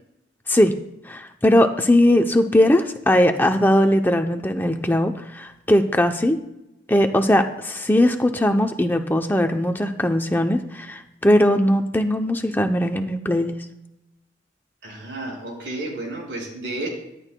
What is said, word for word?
Sí, pero si supieras, ahí has dado literalmente en el clavo que casi, eh, o sea, sí escuchamos y me puedo saber muchas canciones, pero no tengo música de merengue en mi playlist. Ah, ok, bueno, pues de